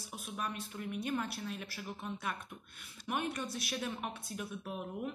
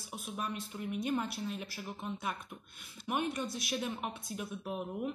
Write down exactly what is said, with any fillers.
z osobami, z którymi nie macie najlepszego kontaktu. Moi drodzy, siedem opcji do wyboru.